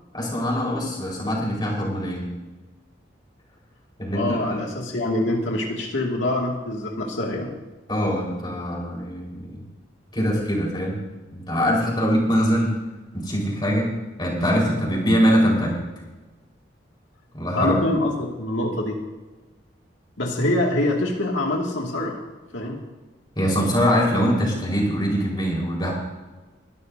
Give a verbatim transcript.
اسمع عنها بس سمعت ان فيها حرمانيه، ان انت اه، على اساس يعني ان انت مش بتشتري البضاعة بالذات نفسها يعني. اه انت يعني كده في كده فاهم. انت عارف حتى لو ليك مخزن بتشيل فيه حاجه، يعني انت عارف انت بتبيع ما لا تمتلك. والله انا حرام. فاهم قصدك من النقطة دي، بس هي هي تشبه اعمال السمسرة، فاهم. هي سمسارة، عارف لو انت اشتريت اوريدي كميه والبعت